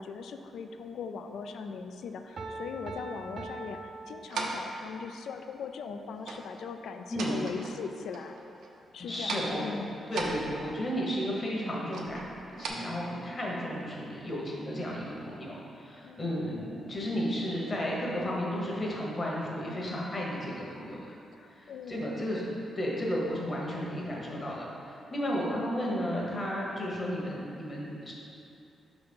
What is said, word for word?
觉得是可以通过网络上联系的，所以我在网络上也经常找他们，就希望通过这种方式把这种感情维系起来，是这样的。对对对，我觉得你是一个非常重感情，然后很看重就是友情的这样一个朋友。嗯，其实你是在各个方面都是非常关注，也非常爱你这个朋友的。这个这个是对这个我是完全可以感受到的。另外，我刚刚问呢，他就是说你们你们